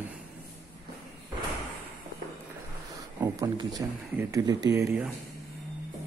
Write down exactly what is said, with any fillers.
Open kitchen, utility area.